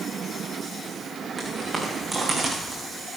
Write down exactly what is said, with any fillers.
(no speech)